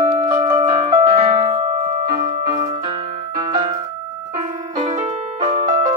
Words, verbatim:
(no speech)